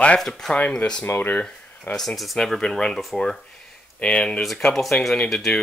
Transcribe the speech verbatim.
I have to prime this motor uh, since it's never been run before, and there's a couple things I need to do.